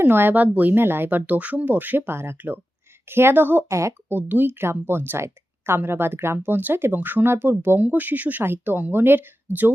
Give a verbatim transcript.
নয়াবাদ বইমেলা এবার দশম বর্ষে পা রাখল। খেয়াদহ এক ও দুই গ্রাম পঞ্চায়েত, কামরাবাদ গ্রাম পঞ্চায়েত এবং সোনারপুর বঙ্গ শিশু সাহিত্য অঙ্গনের যৌথ